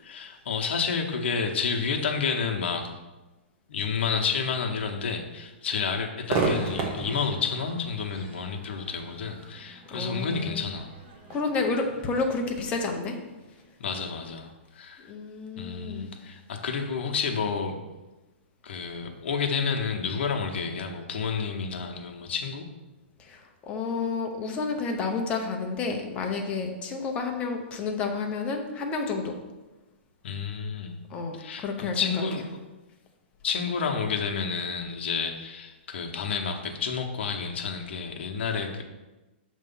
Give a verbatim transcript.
어 사실 그게 제일 위에 단계는 막 육만 원, 칠만 원 이런데 제일 아래 단계는 이만 오천 원 정도면 원리필로 되거든. 그래서 어. 은근히 괜찮아. 그런데 별로 그렇게 비싸지 않네? 맞아 맞아. 음... 음. 아 그리고 혹시 뭐 그 오게 되면은 누구랑 올게 얘기야? 뭐 부모님이나 아니면 뭐 친구? 어, 우선은 그냥 나 혼자 가는데 만약에 친구가 한 명 붙는다고 하면은 한 명 정도. 음. 어, 그렇게 할 친구 생각이에요. 친구랑 오게 되면은 이제 그 밤에 막 맥주 먹고 하기 괜찮은 게 옛날에 그